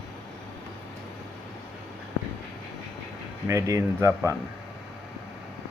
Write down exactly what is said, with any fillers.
Made in Japan.